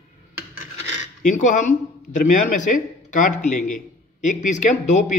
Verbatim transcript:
इनको हम दरमियान में से काट लेंगे। एक पीस के हम दो पीस